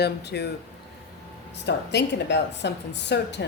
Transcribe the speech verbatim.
them to start thinking about something certain.